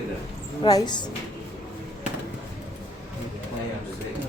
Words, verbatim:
rice.